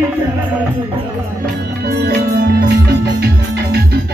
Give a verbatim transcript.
(no speech)